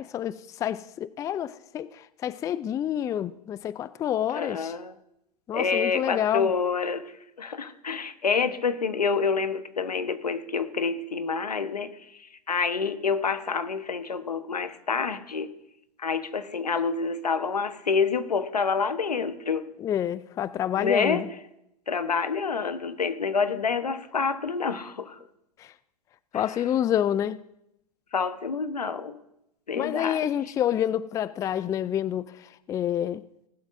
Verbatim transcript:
Sai, é, você sai cedinho, vai sair quatro horas. Uhum. Nossa, é, muito legal. Quatro horas. É, tipo assim, eu, eu lembro que também depois que eu cresci mais, né? Aí eu passava em frente ao banco mais tarde, aí tipo assim, as luzes estavam acesas e o povo estava lá dentro. É, trabalhando. Né? Trabalhando, não tem esse negócio de dez às quatro, não. Falsa ilusão, né? Falsa ilusão. Verdade. Mas aí a gente olhando para trás, né, vendo... É...